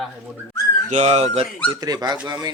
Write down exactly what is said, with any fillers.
જો કુતરી ભાગવા માંડી